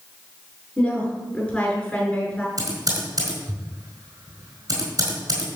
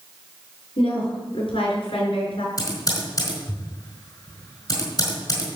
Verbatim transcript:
"No," replied her friend very placidly.